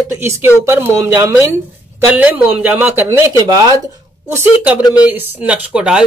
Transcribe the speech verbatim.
तो इसके ऊपर मोमजामिन कर ले। मोमजामा करने के बाद उसी कब्र में इस नक्श को डाल